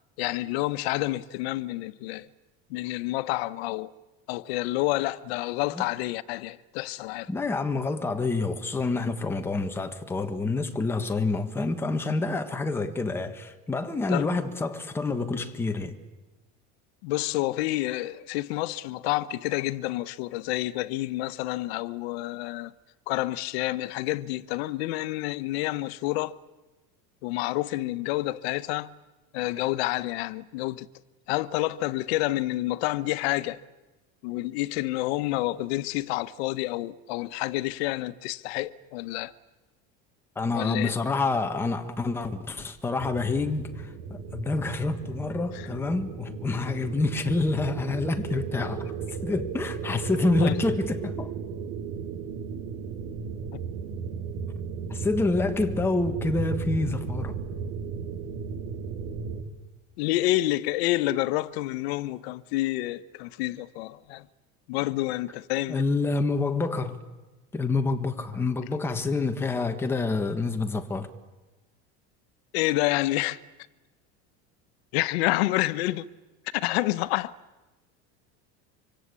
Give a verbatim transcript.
يعني اللي هو مش عدم اهتمام من ال- من المطعم او او كده، اللي هو لا ده غلطة عادية عادي يعني تحصل عادي. لا يا عم، غلطة عادية، وخصوصا إن إحنا في رمضان وساعة فطار والناس كلها صايمة، فاهم؟ فمش هندقق في حاجة زي كده يعني. بعدين يعني طب الواحد ساعة الفطار ما بياكلش كتير يعني. بص، هو في في في مصر مطاعم كتيرة جدا مشهورة زي بهيم مثلا او آه، كرم الشام، الحاجات دي تمام. بما ان ان هي مشهورة ومعروف ان الجودة بتاعتها آه، جودة عالية يعني جودة. هل طلبت قبل كده من المطاعم دي حاجة ولقيت ان هم واخدين صيت على الفاضي، او او الحاجة دي فعلا تستحق ولا أنا ولا ايه؟ بصراحة أنا أنا بصراحة بهيج ده جربته مرة تمام، وما عجبنيش ال- الأكل بتاعه. حسيت حسيت إن الأكل بتاعه حسيت إن الأكل بتاعه كده فيه زفارة. ليه؟ ايه اللي ك- ايه اللي جربته منهم وكان في كان في زفارة يعني؟ برضو انت فاهم. المبكبكة المبكبكة المبكبكة حسيت إن فيها كده نسبة زفارة. ايه ده يعني؟ يعني عمرو بيلو